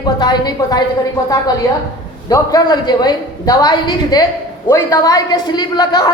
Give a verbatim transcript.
पता है नहीं पता है तो कहीं पता कर लिया, डॉक्टर लग जेबै, दवाई लिख दे, वही दवाई के स्लिप लगा